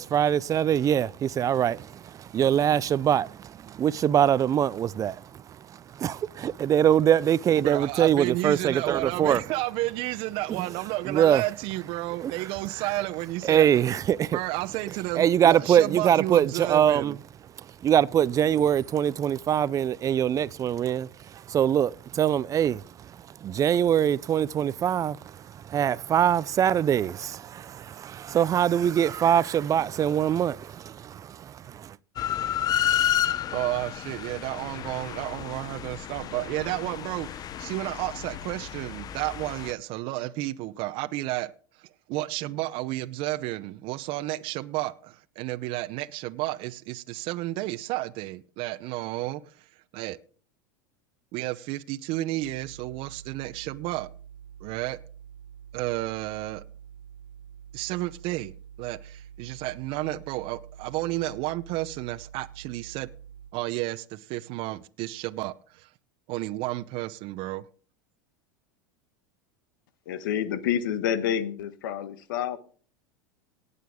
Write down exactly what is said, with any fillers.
Friday, Saturday? Yeah. He said, all right, your last Shabbat. Which Shabbat of the month was that? And they don't, they can't bro, never tell you was it first, second, third, or fourth. I've been using that one. I'm not gonna bro. lie to you, bro. They go silent when you say. Hey, bro, I say to them. Hey, you gotta put, you gotta put, um, you gotta put January twenty twenty-five in in your next one, Ren. So look, tell them, hey, January twenty twenty-five had five Saturdays. So how do we get five Shabbats in one month? Oh shit, yeah, that one gone, that one gone have to stop. But yeah, that one, bro. See, when I ask that question, that one gets a lot of people. Cause I'll be like, what Shabbat are we observing? What's our next Shabbat? And they'll be like, next Shabbat, it's it's the seventh day, Saturday. Like, no, like we have fifty-two in a year, so what's the next Shabbat, right? Uh, the seventh day. Like, it's just like none of, bro. I've only met one person that's actually said, oh yeah, it's the fifth month, this Shabbat. Only one person, bro. And see, the pieces that they just probably stop.